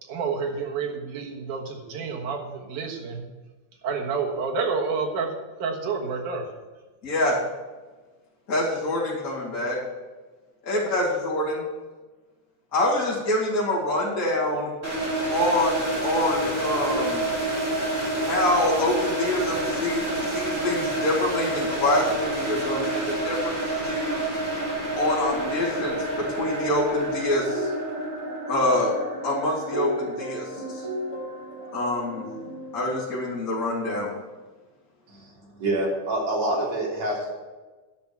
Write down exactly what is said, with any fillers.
I'm over here getting ready to leave and go to the gym. I was listening. I didn't know. Oh, there go uh, Pastor, Pastor Jordan right there. Yeah. Pastor Jordan coming back. Hey, Pastor Jordan. I was just giving them a rundown on on um, how open theism sees, sees things differently than classical theism, and the difference on omniscience between the open theists, uh, amongst the open theists. Um, I was just giving them the rundown. Yeah, a, a lot of it has